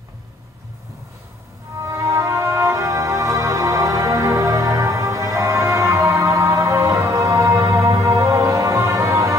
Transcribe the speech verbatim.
(no speech)